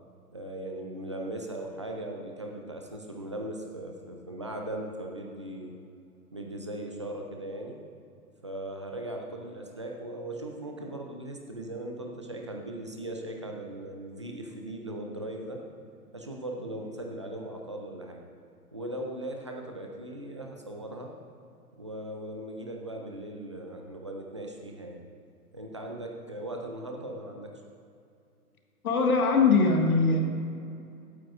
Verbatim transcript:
آه، يعني ملمسة أو حاجة، الكابل بتاع السنسور ملمس في في- في معدن، فبيدي بيدي زي إشارة كده يعني. فهراجع على كل الأسلاك و- وأشوف ممكن برضه الهيستوري زي ما أنت قلت، أشيك على البي ال سي، أشيك على الفي اف دي اللي هو الدرايف ده، أشوف برضه لو متسجل عليهم أعطال ولا حاجة. ولو لقيت حاجة طلعت لي هصورها، و- ولما أجيلك بقى بالليل آه، نبقى نتناقش فيها يعني. أنت عندك وقت النهاردة ولا ما عندكش؟ اه لا عندي يعني